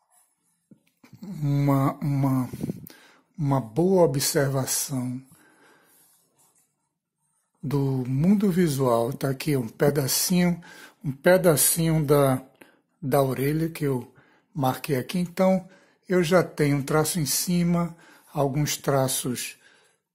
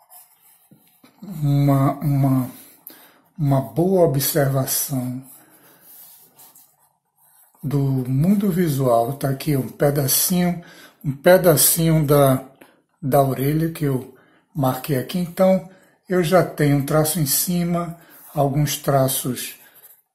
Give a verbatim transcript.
uma, uma, uma boa observação do mundo visual. Está aqui um pedacinho, um pedacinho da, da orelha que eu marquei aqui. Então, eu já tenho um traço em cima, alguns traços